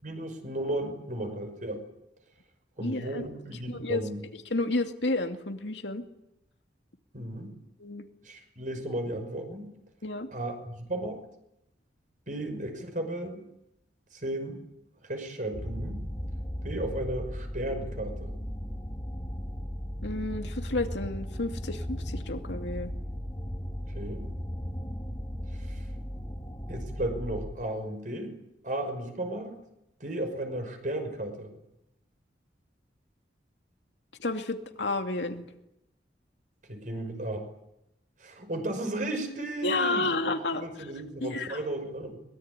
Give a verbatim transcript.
Minus-Nummer, Nummer halt, ja. Und Ja, wo ich kenne nur liegt I S B, man? ich kenn nur I S B N von Büchern. Hm. Ich lese nochmal die Antworten. Ja. A. Supermarkt. B. Excel-Tabelle. C. Rechtschreibduden. D. Auf einer Sternkarte. Mm, Ich würde vielleicht den fünfzig fünfzig Joker wählen. Okay. Jetzt bleibt nur noch A und D. A im Supermarkt, D auf einer Sternkarte. Ich glaube, ich würde A wählen. Okay, gehen wir mit A. Und das ist richtig! Ja! zweitausend Euro.